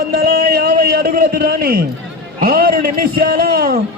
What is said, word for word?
వందల యాభై అడుగుల దూరాన్ని ఆరు నిమిషాల